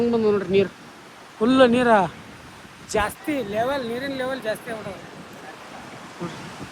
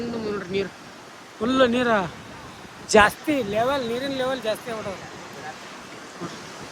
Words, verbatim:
ನೋಡ್ರಿ ನೀರು ಫುಲ್ಲು ನೀರು ಜಾಸ್ತಿ ಲೆವೆಲ್ ನೀರಿನ ಲೆವೆಲ್ ಜಾಸ್ತಿ ಆಗ್ಬಿಟ್ಟವ್ರಿ.